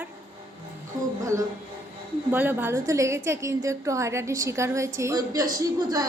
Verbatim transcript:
খুব ভালো বলো, ভালো তো লেগেছে কিন্তু একটু হয়রানির শিকার হয়েছি। বেশি বোঝা